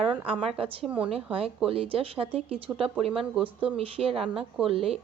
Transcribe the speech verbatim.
কারণ আমার কাছে মনে হয় কলিজার সাথে কিছুটা পরিমাণ গোস্ত মিশিয়ে রান্না করলে